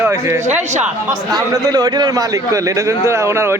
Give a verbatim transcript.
আপনি তো হোটেলের মালিক করলে, এটা কিন্তু ওনার